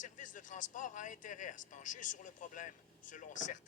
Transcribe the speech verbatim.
service de transport a intérêt à se pencher sur le problème. Selon certains